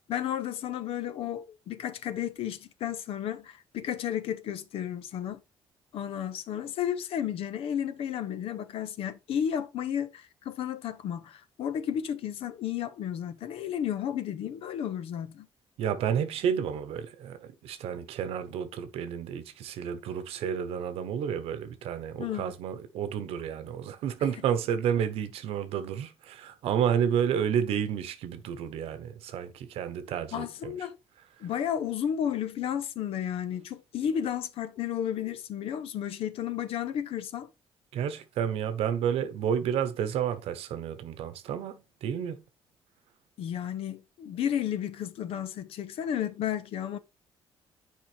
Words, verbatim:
Ben orada sana böyle o birkaç kadeh değiştikten sonra birkaç hareket gösteririm sana. Ondan sonra sevip sevmeyeceğine, eğlenip eğlenmediğine bakarsın. Yani iyi yapmayı kafana takma. Oradaki birçok insan iyi yapmıyor zaten. Eğleniyor. Hobi dediğim böyle olur zaten. Ya ben hep şeydim ama böyle e, işte hani kenarda oturup elinde içkisiyle durup seyreden adam olur ya, böyle bir tane, o Hı. kazma odundur yani, o zaten dans edemediği için orada durur. Ama hani böyle öyle değilmiş gibi durur yani, sanki kendi tercih etmemiş. Aslında bayağı uzun boylu filansın da yani. Çok iyi bir dans partneri olabilirsin biliyor musun? Böyle şeytanın bacağını bir kırsan. Gerçekten mi ya? Ben böyle boy biraz dezavantaj sanıyordum dansta, ama değil mi? Yani bir elli bir kızla dans edeceksen evet belki ama